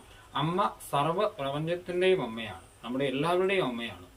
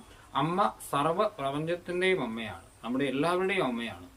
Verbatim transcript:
അമ്മ സർവ്വ പ്രപഞ്ചത്തിന്റെയും അമ്മയാണ്, നമ്മുടെ എല്ലാവരുടെയും അമ്മയാണ്.